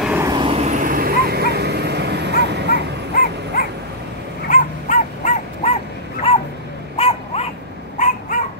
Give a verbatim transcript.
(no speech)